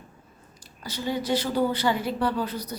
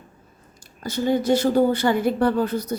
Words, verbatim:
আসলে যে শুধু শারীরিকভাবে অসুস্থ